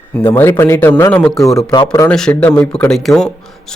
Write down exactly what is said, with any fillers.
இந்த மாதிரி பண்ணிட்டோம்னா நமக்கு ஒரு ப்ராப்பரான ஷெட் அமைப்பு கிடைக்கும்.